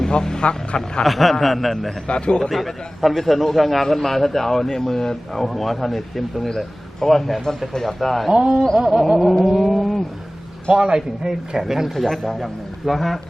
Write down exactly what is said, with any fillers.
เพราะพักขันทันนั่นนั่นเลยสาธุท่านวิษณุข้างงานท่านมาท่านจะเอาเนี่ยมือเอาหัวท่านเนี่ยจิ้มตรงนี้เลยเพราะว่าแขนท่านจะขยับได้อ๋ออ๋ออ๋อเพราะอะไรถึงให้แขนท่านขยับได้อย่างนึงแล้วฮะ